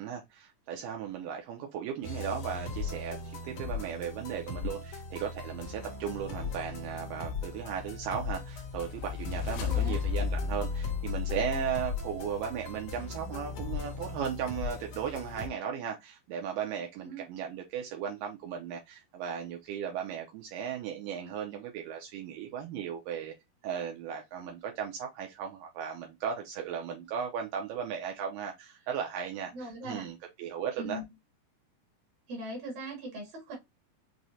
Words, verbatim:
ha, tại sao mà mình lại không có phụ giúp những ngày đó và chia sẻ trực tiếp với ba mẹ về vấn đề của mình luôn, thì có thể là mình sẽ tập trung luôn hoàn toàn vào từ thứ hai tới thứ sáu ha, rồi thứ bảy chủ nhật đó mình có nhiều thời gian rảnh hơn thì mình sẽ phụ ba mẹ mình chăm sóc nó cũng tốt hơn trong tuyệt đối trong hai ngày đó đi ha, để mà ba mẹ mình cảm nhận được cái sự quan tâm của mình nè, và nhiều khi là ba mẹ cũng sẽ nhẹ nhàng hơn trong cái việc là suy nghĩ quá nhiều về uh, là mình có chăm sóc hay không, hoặc là mình có thực sự là mình có quan tâm tới ba mẹ hay không ha. Rất là hay nha, Đúng rồi, ừm, cực kỳ hữu ích luôn đó. Ừm. Thì đấy, thực ra thì cái sức khỏe